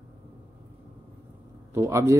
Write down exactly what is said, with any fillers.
तो अब ये